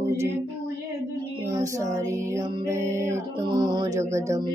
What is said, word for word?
पूजे या सारी अम्बे तुम हो जगदम्बे।